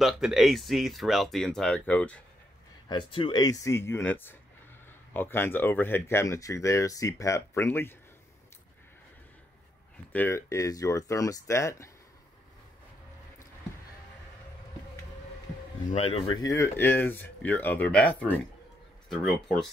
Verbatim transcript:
ducted A C throughout the entire coach. Has two A C units. All kinds of overhead cabinetry there, C PAP friendly. There is your thermostat. And right over here is your other bathroom. The real porcelain.